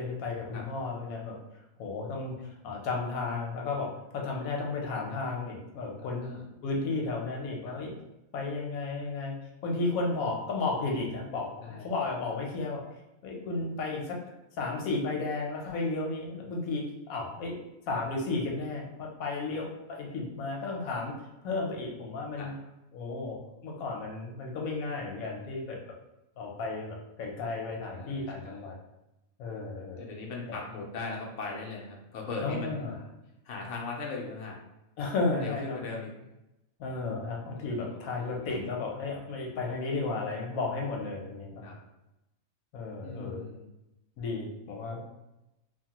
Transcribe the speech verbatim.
ไปกับคุณพ่อเนี่ยแบบโอ้โฮต้องอ่าจำทางแล้วก็บอกพอจำไม่ได้ต้องไปถามทางอีกเอ่อคนพื้นที่แถวนั้นอีกว่าเฮ้ยไปยังไงยังไงบางทีคนบอกก็บอกผิดอีกนะบอกเขาบอกบอกไม่เคลียร์บอกเฮ้ยคุณไปอีกสักสามถึงสี่ไฟแดงแล้วค่อยเลี้ยวนี้แล้วบางทีอ้าวเฮ้ยสามหรือสี่กันแน่พอไปเลี้ยวไปผิดมาก็ต้องถามเพิ่มไปอีกผมว่ามันครับโอ้เมื่อก่อนมันมันก็ไม่ง่ายเหมือนกันที่เกิดแบบเราไปแบบไกลๆไปต่างที่ต่างจังหวัดเออแต่เดี๋ยวนี้มันปรับโหมดได้แล้วก็ไปได้เลยครับเผลอๆนี่มันหาทางลัดได้เลยอีกต่างหากเออเร็วขึ้นใช่ครับ กว่าเดิมอีกเออครับบางทีแบบทางรถติดแล้วบอกเฮ้ยไม่ไปทางนี้ดีกว่าอะไรบอกให้หมดเลยอย่างงี้แบบครับเอออืเออมดีผมว่า